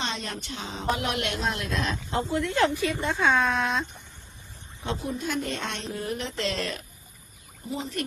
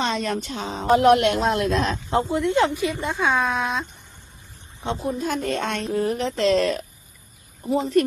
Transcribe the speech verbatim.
ปลายามเช้าร้อนแรงมากเลยนะคะขอบคุณที่ชมคลิปนะคะขอบคุณท่าน เอ ไอ หรือแล้วแต่ห่วงที่